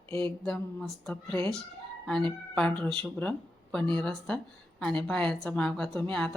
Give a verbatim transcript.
एकदम मस्त फ्रेश आणि पांढरं शुभ्र पनीर असतं आणि बाहेरचा मागवा तुम्ही आता